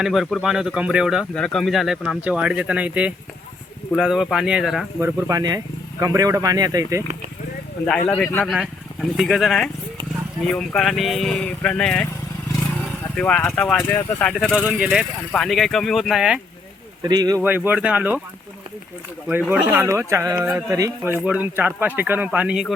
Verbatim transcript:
आणि भरपूर पाणी होतं कमरे एवढं, जरा कमी झालं आहे. पण आमच्या वाडीत येताना इथे पुलाजवळ पाणी आहे, जरा भरपूर पाणी आहे, कमरे एवढं पाणी आता इथे. पण जायला भेटणार नाही. आम्ही तिघंजण आहे, मी ओमकार आणि प्रणय आहे. आता वा आता वाजले आता साडेसात वाजून गेलेत आणि पाणी काही कमी होत नाही आहे. तरी वैभवडून आलो वैभवडून आलो चा तरी वैभवडून चार पाच ठिकाण पाणी हे